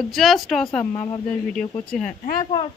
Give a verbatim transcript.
Just awesome. মা ভাবছে আমি ভিডিও করছি। হ্যাঁ হ্যাঁ কর।